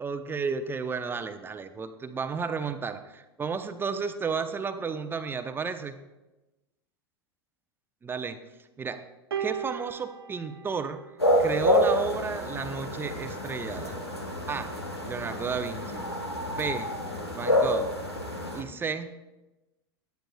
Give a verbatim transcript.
Ok, ok, bueno, dale, dale. vo- te- Vamos a remontar. Vamos entonces, te voy a hacer la pregunta mía, ¿te parece? Dale. Mira, ¿qué famoso pintor creó la obra La Noche Estrellada? A. Leonardo da Vinci. B. Van Gogh. Y C.